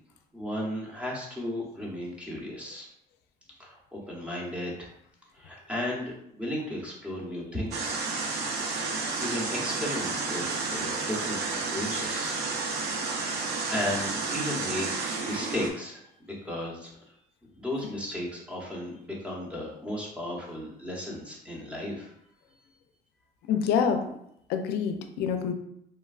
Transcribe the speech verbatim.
One has to remain curious, open minded, and willing to explore new things. You can experiment with uh, different approaches and even make mistakes because those mistakes often become the most powerful lessons in life. Yeah, agreed. You know,